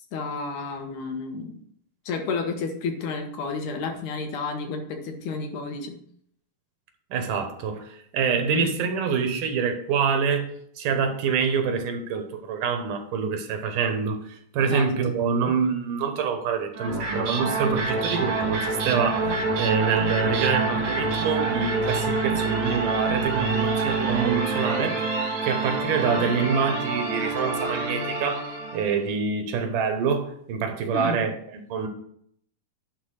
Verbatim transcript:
sta, cioè quello che c'è scritto nel codice, la finalità di quel pezzettino di codice. Esatto, eh, devi essere in grado di scegliere quale si adatti meglio, per esempio, al tuo programma, a quello che stai facendo. Per esempio, esatto. non, non te l'ho ancora detto, mi sembra, ma il nostro progetto di gruppo consisteva eh, nel richiedere un algoritmo di classificazione di una rete convoluzionale che a partire da delle immagini di risonanza magnetica eh, di cervello, in particolare mm. con